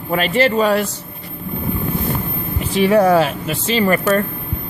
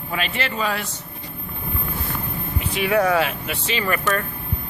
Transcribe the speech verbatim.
what I did was, you see the, the seam ripper,